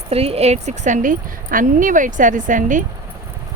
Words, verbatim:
Three eight six అండి. అన్ని white saris అండి.